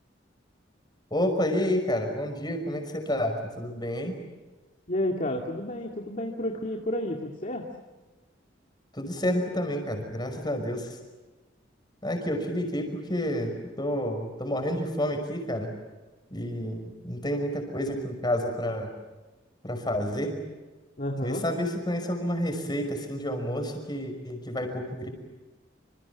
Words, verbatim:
Opa, e aí, cara? Bom dia, como é que você tá? Tá tudo bem? E aí, cara, tudo bem? Tudo bem por aqui e por aí, tudo certo? Tudo certo aqui também, cara, graças a Deus. Aqui, eu te liguei porque tô, tô morrendo de fome aqui, cara, e não tem muita coisa aqui em casa pra, pra fazer. Queria Aham. saber se conhece alguma receita, assim, de almoço que, que vai cumprir.